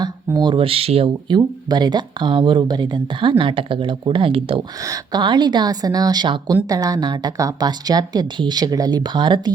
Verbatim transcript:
ಮೂರು ವರ್ಷೀಯವು ಇವು ಬರೆದ ಅವರು ಬರೆದಂತಹ ನಾಟಕಗಳು ಕೂಡ ಆಗಿದ್ದವು. ಕಾಳಿದಾಸನ ಶಾಕುಂತಳ ನಾಟಕ ಪಾಶ್ಚಾತ್ಯ ದೇಶಗಳಲ್ಲಿ ಭಾರತೀಯ